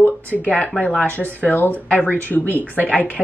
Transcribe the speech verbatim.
to get my lashes filled every two weeks. Like I can